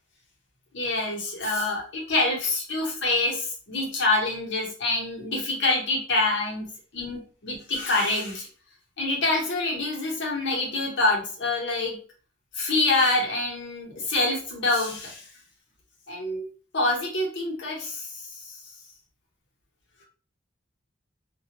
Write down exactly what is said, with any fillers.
Yes, uh, it helps to face the challenges and difficulty times in with the courage, and it also reduces some negative thoughts uh, like fear and self doubt. And positive thinkers